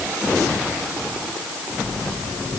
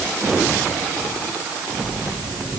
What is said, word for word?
(no speech)